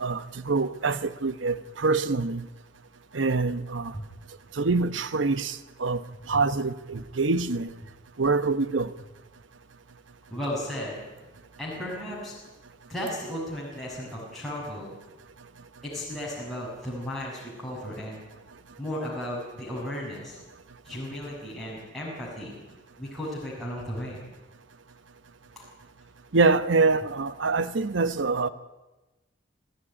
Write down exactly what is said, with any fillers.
uh, to grow ethically and personally, and uh, to leave a trace of positive engagement wherever we go. Well said. And perhaps that's the ultimate lesson of travel. It's less about the miles we cover and more about the awareness, humility, and empathy we cultivate along the way. Yeah, and uh, I I think that's a